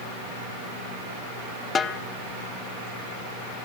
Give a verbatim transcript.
(no speech)